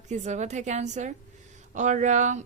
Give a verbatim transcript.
की ज़रूरत है कैंसर। और